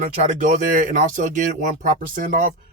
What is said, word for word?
to try to go there and also get one proper send-off.